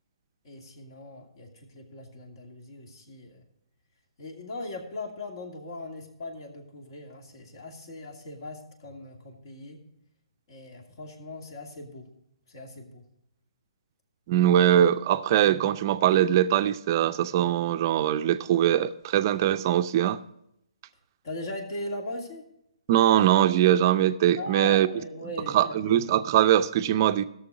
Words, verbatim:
Et sinon, il y a toutes les plages de l'Andalousie aussi. euh. Et, et non, il y a plein, plein d'endroits en Espagne à découvrir, hein. C'est, c'est assez, assez vaste comme, comme pays. Et euh, franchement, c'est assez beau. C'est assez beau. Ouais, après, quand tu m'as parlé de l'Italie, ça, ça sent, genre, je l'ai trouvé très intéressant aussi, hein. T'as déjà été là-bas aussi? Non, non, j'y ai jamais été, mais juste à, tra- juste à travers ce que tu m'as dit.